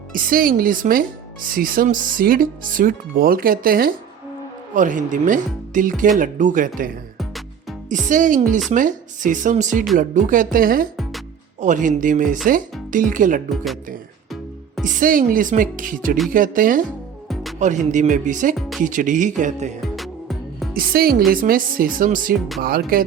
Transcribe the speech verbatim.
इसे इंग्लिश में सीसम seed sweet ball कहते हैं और हिंदी में तिल के लड्डू कहते हैं। इसे इंग्लिश में सीसम सीड लड्डू कहते हैं और हिंदी में इसे तिल के लड्डू कहते हैं। इसे इंग्लिश में खिचड़ी कहते हैं और हिंदी में भी इसे खिचड़ी ही कहते हैं। इसे इंग्लिश में सेसम सीड बार कहते हैं